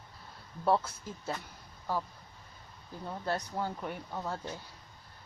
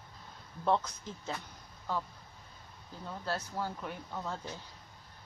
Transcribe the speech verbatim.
box eat them up. You know, there's one growing over there.